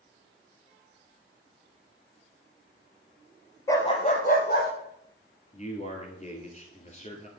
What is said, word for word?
You are engaged in a certain